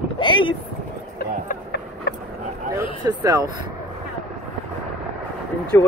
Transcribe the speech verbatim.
Ace! Yeah. Note to self. Enjoy.